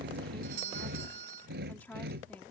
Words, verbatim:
Thank you so much. I'm trying to think.